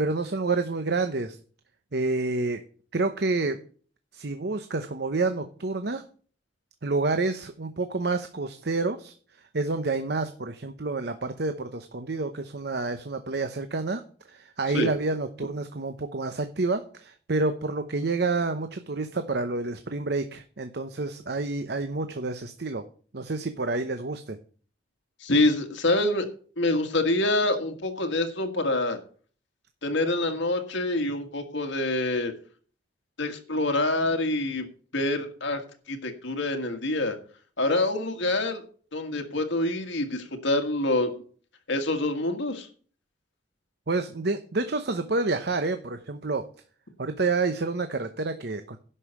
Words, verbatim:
pero no son lugares muy grandes. Eh, creo que si buscas como vida nocturna, lugares un poco más costeros es donde hay más. Por ejemplo, en la parte de Puerto Escondido, que es una, es una playa cercana, ahí la Sí. vida nocturna es como un poco más activa, pero por lo que llega mucho turista para lo del Spring Break, entonces hay, hay mucho de ese estilo. No sé si por ahí les guste. Sí, sabes, me me gustaría un poco de eso para tener en la noche y un poco de, de explorar y ver arquitectura en el día. ¿Habrá un lugar donde puedo ir y disfrutar lo- esos dos mundos? Pues de, de hecho hasta se puede viajar, ¿eh? Por ejemplo, ahorita ya hicieron una carretera que